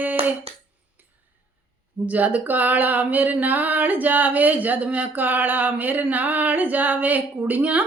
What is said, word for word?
ਜਦ ਕਾਲਾ ਮੇਰੇ ਨਾਲ ਜਾਵੇ, ਜਦ ਮੈਂ ਕਾਲਾ ਮੇਰੇ ਨਾਲ ਜਾਵੇ, ਕੁੜੀਆਂ